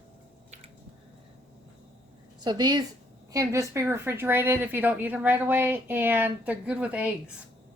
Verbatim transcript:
So these can just be refrigerated if you don't eat them right away, and they're good with eggs.